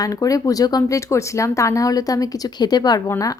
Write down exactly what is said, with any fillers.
স্নান করে পুজো কমপ্লিট করছিলাম, তা না হলে তো আমি কিছু খেতে পারবো না।